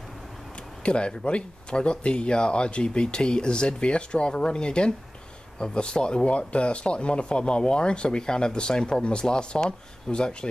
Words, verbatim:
G'day everybody, I got the uh, I G B T Z V S driver running again. I've slightly, uh, slightly modified my wiring so we can't have the same problem as last time. It was actually